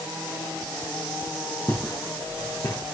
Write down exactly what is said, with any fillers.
(no speech)